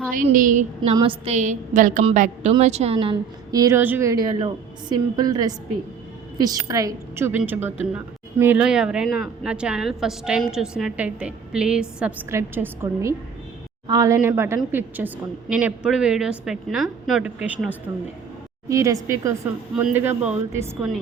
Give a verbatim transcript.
Hi అండి, నమస్తే, welcome back to my channel. ఈరోజు వీడియోలో సింపుల్ రెసిపీ ఫిష్ ఫ్రై చూపించబోతున్నా. మీలో ఎవరైనా నా ఛానల్ ఫస్ట్ టైం చూసినట్టయితే ప్లీజ్ సబ్స్క్రైబ్ చేసుకోండి. ఆల్ అనే బటన్ క్లిక్ చేసుకోండి. నేను ఎప్పుడు వీడియోస్ పెట్టినా నోటిఫికేషన్ వస్తుంది. ఈ రెసిపీ కోసం ముందుగా బౌల్ తీసుకొని